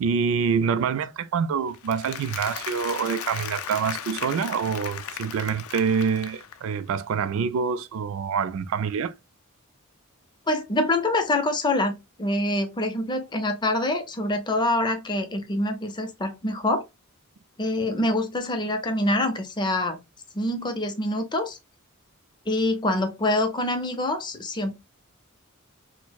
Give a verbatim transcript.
Y normalmente cuando vas al gimnasio o de caminata, ¿vas tú sola o simplemente eh, vas con amigos o algún familiar? Pues, de pronto me salgo sola, eh, por ejemplo, en la tarde, sobre todo ahora que el clima empieza a estar mejor, eh, me gusta salir a caminar, aunque sea cinco o diez minutos, y cuando puedo con amigos, siempre